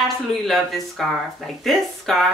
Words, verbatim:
absolutely love this scarf. Like this scarf